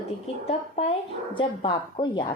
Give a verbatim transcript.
की तब पाए जब बाप को याद